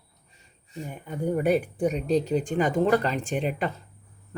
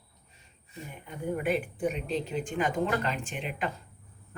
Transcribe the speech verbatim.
പിന്നെ അത് ഇവിടെ എടുത്ത് റെഡിയാക്കി വെച്ചിരുന്നു, അതും കൂടെ കാണിച്ചു തരാം കേട്ടോ.